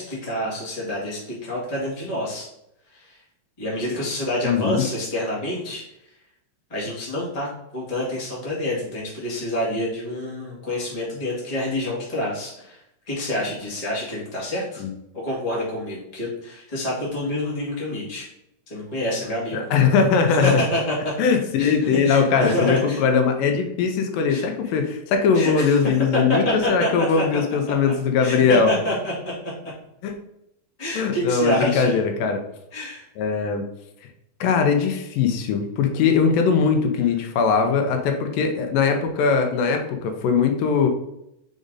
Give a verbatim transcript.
explicar à sociedade, é explicar o que está dentro de nós. E à medida que a sociedade uhum. avança externamente, a gente não está voltando a atenção para dentro. Então a gente precisaria de um conhecimento dentro que é a religião que traz. O que, que você acha disso? Você acha que ele está certo? Uhum. Ou concorda comigo? Porque você sabe que eu estou no mesmo nível que o Nietzsche. Você me conhece, é meu amigo. Sim, sim. Não, cara, você não concorda. É difícil escolher. Será que eu, será que eu vou ler os livros do Nietzsche ou será que eu vou ver os pensamentos do Gabriel? O que, que não, você é acha? Brincadeira, cara. É... Cara, é difícil, porque eu entendo muito o que Nietzsche falava, até porque na época, na época foi muito...